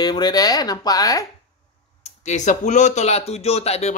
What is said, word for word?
Murid eh, nampak eh? Okey, sepuluh tolak tujuh tak ada